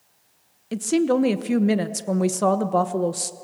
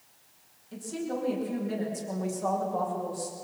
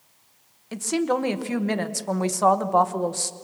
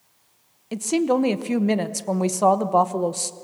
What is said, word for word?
It seemed only a few minutes when we saw the buffalo